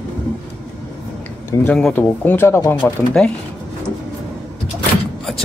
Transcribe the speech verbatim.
냉장고도 뭐 공짜라고 한 것 같던데?